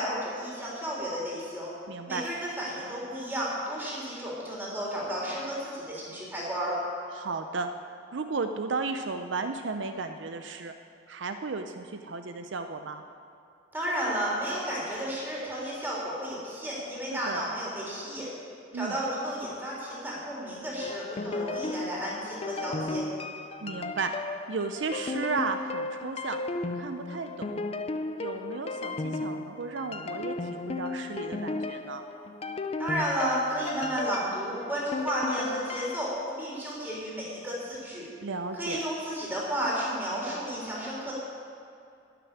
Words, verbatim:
或者意向跳跃的类型。明白。每个人的反应都不一样，多试几种就能够找到适合自己的情绪开关了。好的，如果读到一首完全没感觉的诗，还会有情绪调节的效果吗？当然了，没有感觉的诗调节效果会有限，因为大脑没有被吸引。找到能够引发情感共鸣的诗，会更容易带来安静和调节。明白，有些诗啊很抽象，看不太懂，有没有小技巧能够让我也体会到诗里的感觉呢？当然了，可以慢慢朗读，关注画面和节奏，不必纠结于每一个字句。了解。可以用自己的话去描述印象深刻的